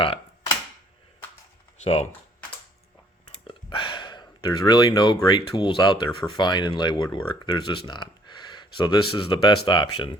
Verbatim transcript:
that. So there's really no great tools out there for fine inlay woodwork. There's just not. So this is the best option.